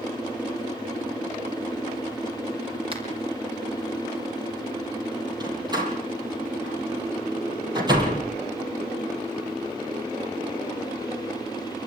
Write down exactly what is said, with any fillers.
(no speech)